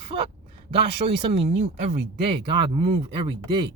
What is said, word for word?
fuck? God show you something new every day. God move every day.